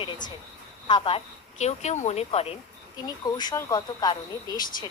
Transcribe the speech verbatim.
পেরেছেন। আবার কেউ কেউ মনে করেন তিনি কৌশলগত কারণে দেশ ছেড়ে